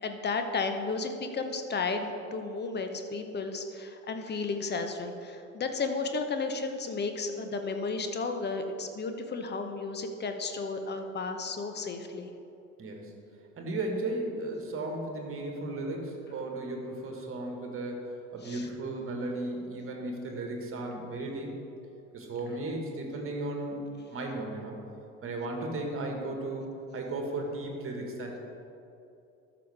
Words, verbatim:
At that time, music becomes tied to moments, peoples, and feelings as well. That's emotional connections makes uh, the memory stronger. It's beautiful how music can store our past so safely. Yes. And do you enjoy uh, songs with the meaningful lyrics, or do you prefer songs with a, a beautiful melody, even if the lyrics are very deep? Because for me, it's depending on my mood. You know, when I want to think, I go to I go for deep lyrics that